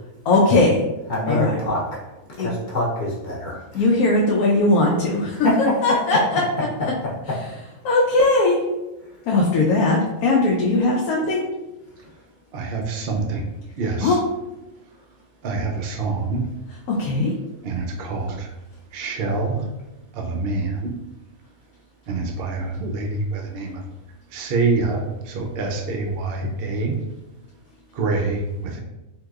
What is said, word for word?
Okay. I'd rather right. talk, because talk is better. You hear it the way you want to. Okay. After that, Andrew, do you have something? I have something, yes. Oh. I have a song. Okay. And it's called Shell of a Man. And it's by a lady by the name of Saya, so S A Y A, Gray with